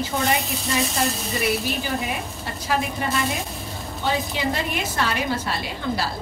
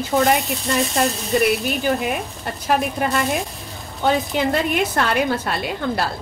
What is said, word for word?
छोड़ा है, कितना इसका ग्रेवी जो है अच्छा दिख रहा है। और इसके अंदर ये सारे मसाले हम डाल